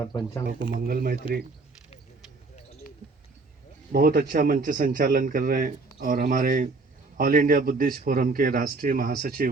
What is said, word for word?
पंचांग को मंगल मैत्री बहुत अच्छा मंच संचालन कर रहे हैं और हमारे ऑल इंडिया बुद्धिस्ट फोरम के राष्ट्रीय महासचिव